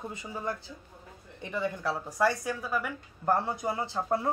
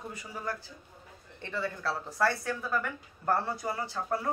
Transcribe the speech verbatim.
খুবই সুন্দর লাগছে। এটা দেখেন কালারটা, সাইজ সেম তো পাবেন বাউন্ন, চুয়ান্ন, ছাপ্পান্ন।